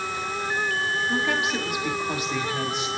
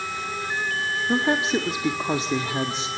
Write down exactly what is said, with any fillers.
Perhaps it was because they had